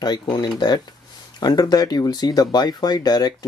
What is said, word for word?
icon in that. Under that you will see the Wi-Fi direct